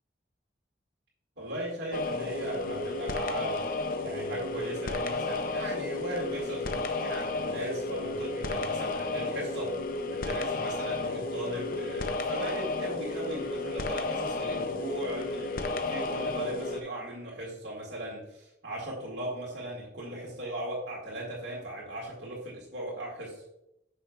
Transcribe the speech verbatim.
Wallahi sai da ya ka da ka ko ya sai masa yani wani bai so da ya so to da masa da peso da ya masa da to da فبعدين كان بيقابل مثلا حصص الاسبوع في كل طالب مثلا يقع منه حصه مثلا عشرة طلاب مثلا كل حصه يقع وقع ثلاثه فاهم فهيبقى عشرة طلاب في الاسبوع وقعوا حصه